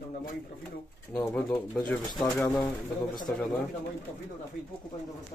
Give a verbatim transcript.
Na moim profilu. No, będą, będzie wystawiane, będą wystawiane. Na moim profilu na Facebooku będą wystawiane.